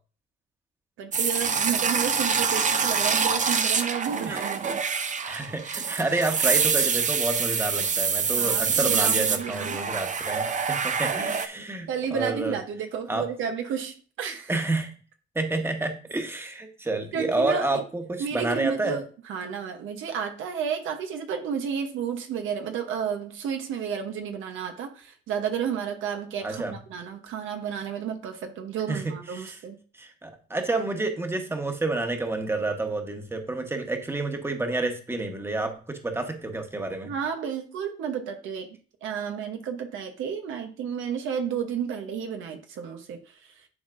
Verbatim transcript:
अरे आप ट्राई तो करके देखो, बहुत मजेदार लगता है। मैं तो हाँ अक्सर बना लिया बिल्कुल करता हूँ रोज रात के कल ही टाइम। बना दी और खिलाती हूँ, देखो पूरी आप फैमिली खुश। चलिए, क्योंकि और ना आपको कुछ मेरे घर बनाने में आता तो, है? हाँ ना, मुझे आता है काफी चीजें, पर मुझे ये फ्रूट्स वगैरह मतलब स्वीट्स में वगैरह मुझे नहीं बनाना आता। ज्यादातर हमारा काम क्या है, अच्छा। खाना बनाना। खाना बनाने में तो मैं परफेक्ट हूँ, जो बनवा लो मुझसे। अच्छा, मुझे मुझे समोसे बनाने का मन कर रहा था बहुत दिन से, पर मुझे एक्चुअली मुझे कोई बढ़िया रेसिपी नहीं मिल रही। आप कुछ बता सकते हो क्या उसके बारे में? हाँ बिल्कुल, मैं बताती हूँ एक। अ, मैंने कब बताए थे, मैं आई थिंक मैंने शायद दो दिन पहले ही बनाए थे समोसे।